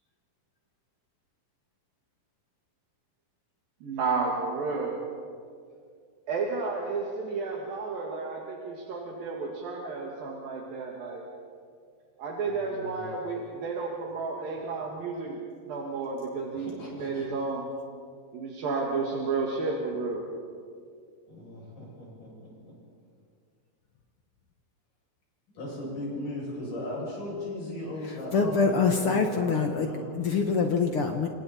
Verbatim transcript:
Nah, for real. Agar instantly have power. Like I think he struck a deal with China or something like that. Like I think that's why we they don't promote Akon's music no more because he he made his own. He was trying to do some real shit for real. That's a big move because I'm sure Jeezy owns that But but album. aside from that, like the people that really got